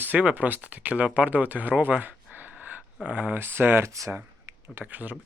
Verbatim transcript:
красиве, просто таке леопардово-тигрове е, серце. Так що зробити?